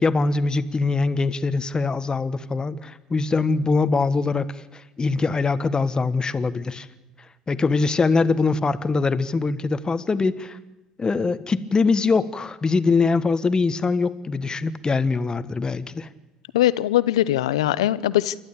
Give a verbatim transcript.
yabancı müzik dinleyen gençlerin sayı azaldı falan. Bu yüzden buna bağlı olarak ilgi alaka da azalmış olabilir. Belki o müzisyenler de bunun farkındadır. Bizim bu ülkede fazla bir e, kitlemiz yok. Bizi dinleyen fazla bir insan yok gibi düşünüp gelmiyorlardır belki de. Evet olabilir ya. Ya en basit